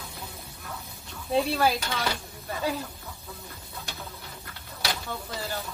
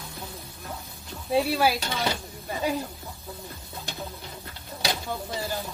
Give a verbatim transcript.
Maybe my tongs will be better. Hopefully they don't